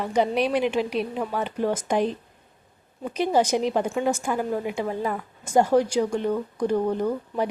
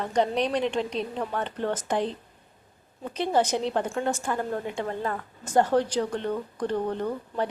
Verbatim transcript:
గణనీయమైనటువంటి ఎన్నో మార్పులు వస్తాయి. ముఖ్యంగా శని పదకొండవ స్థానంలో ఉండటం వల్ల సహోద్యోగులు, గురువులు మరియు